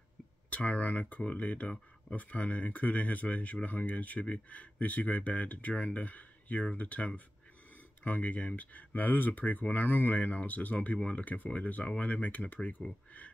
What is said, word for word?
tyrannical leader of Panem, including his relationship with the Hungarian tribute Lucy Gray Baird during the year of the tenth Hunger Games. Now, this was a prequel, and I remember when they announced this, a lot of people weren't looking for it. It was like, why are they making a prequel?